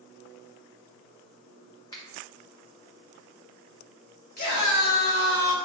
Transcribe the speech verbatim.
(no speech)